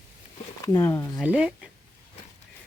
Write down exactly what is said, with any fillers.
നാല്